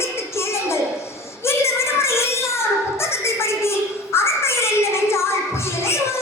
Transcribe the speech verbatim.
கேளுங்கள். இந்த விடுமுறையில் நான் ஒரு புத்தகத்தை படித்தேன். அதன் பெயர் என்னவென்றால் புயலை